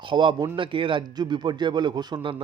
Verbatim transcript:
হওয়া বন্যাকে রাজ্য বিপর্যয় বলে ঘোষণা